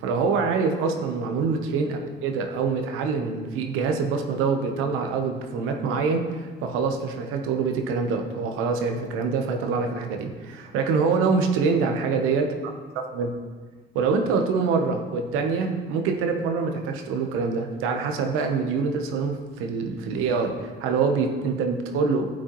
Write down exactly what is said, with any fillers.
فلو هو عارف أصلًا ومعمول له train قبل كده أو متعلّم إن في جهاز البصمة دوّة بيطلّع الoutput بفورمات معيّن، فخلاص مش محتاج تقول له بقية الكلام دوّة، هو خلاص عرف الكلام ده فهيطلّع لك الحاجة دي. لكن هو لو مش trained على الحاجة ديّة مش هتعرف منه. ولو أنت قُلت له مرّة والتانية ممكن تالت مرّة ما تحتاجش تقول له الكلام ده، ده على حسب بقى الmodule اللي أنت بتستخدمه في ال في الAI هل هو بي أنت بتقول له